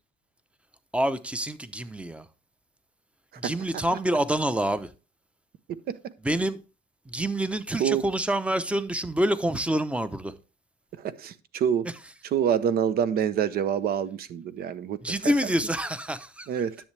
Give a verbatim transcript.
Abi kesinlikle Gimli ya. Gimli tam bir Adanalı abi. Benim Gimli'nin Türkçe Çoğu, konuşan versiyonu düşün. Böyle komşularım var burada. çoğu, çoğu Adanalı'dan benzer cevabı almışımdır yani muhtemelen. Ciddi mi diyorsun? Evet.